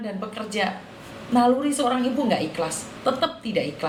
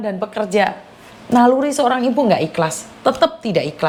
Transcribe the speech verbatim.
dan bekerja, naluri seorang ibu nggak ikhlas, tetap tidak ikhlas.